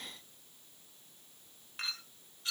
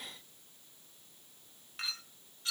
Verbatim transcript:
(no speech)